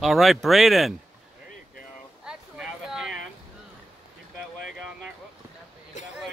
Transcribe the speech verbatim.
All right, Braden. There you go. Excellent. Now the hand. Keep that leg on there. Whoops. Keep that leg